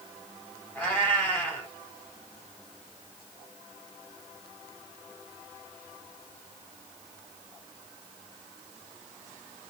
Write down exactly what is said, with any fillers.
(no speech)